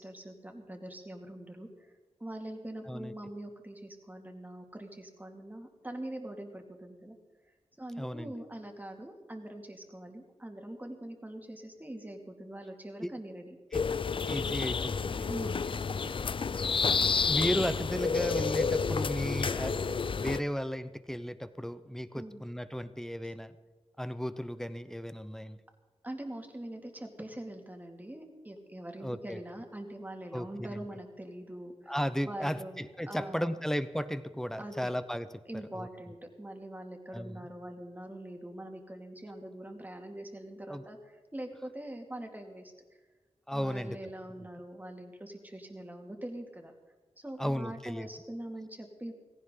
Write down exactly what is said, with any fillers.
Sisters త brothers ఎవరు ఉండరు. వాళ్ళెళ్ళిపోయినప్పుడు అవునండి. మమ్మీ ఒక్కతే చేసుకోవాలన్నా, ఒక్కరే చేసుకోవాలన్నా తన మీదే బర్డెన్ పడిపోతది కదా! సో, అందుకు అవునండి. అలా కాదు అందరం చేసుకోవాలి. అందరం కొన్ని కొన్ని పనులు చేసేస్తే ఈజీ అయిపోతది. వాళ్ళొచ్చే ఇ వరకు అన్నీ రెడీ. ఈజీ అయిపోతది. హ్మ్. మీరు అతిథులుగా వెళ్ళేటప్పుడు మీ ఆహ్, వేరే వాళ్ళ ఇంటికెళ్ళేటప్పుడు మీకొచ్ హ్మ్. ఉన్నటువంటి ఏవైనా అనుభూతులు గాని ఏవైనా ఉన్నాయండి? అంటే మోస్ట్‌లీ నేనైతే చెప్పేసే వెళ్తానండి. ఎ ఓకే. ఎవరింటికెళ్ళినా అంటే వాళ్ళెలా ఉంటారో ఓకేనండి. మనకు తెలీదు. అది అది వాళ్ళు చెప్పే ఆ! చెప్పడం చాలా ఇంపార్టెంట్ కూడా. అది. చాలా బాగా చెప్పారు. అవునండి. ఇంపార్టెంట్. మళ్ళీ అవును. వాళ్ళెక్కడున్నారో, వాళ్ళున్నారో లేదో, మనం ఇక్కడి నుంచి అంత దూరం ప్రయాణం చేసి ఎళ్ళిన ఓహ్! తర్వాత లేకపోతే మన టైం వేస్ట్. అవునండి. వాళ్ళెలా తప్పకుండా. ఉన్నారు, వాళ్ళ ఇంట్లో సిట్యుయేషన్ ఎలా ఉందో తెలీదు కదా! సో, ఒక అవును. మాట తెలీదు. వస్తున్నామని చెప్పి